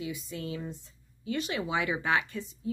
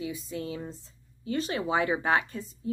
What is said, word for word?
few seams, usually a wider back, because you